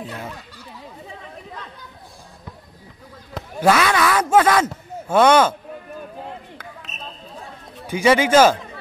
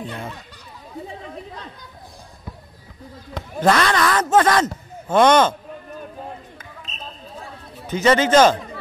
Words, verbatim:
Rá, rá, qua sân. Ờ. ठीक छ, ठीक छ।